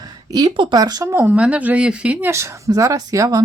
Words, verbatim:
І по першому у мене вже є фініш, зараз я вам